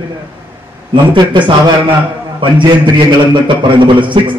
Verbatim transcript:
നമുക്കൊക്കെ സാധാരണ പഞ്ചേന്ദ്രിയങ്ങൾ എന്നൊക്കെ പറയുന്ന പോലെ സിക്സ്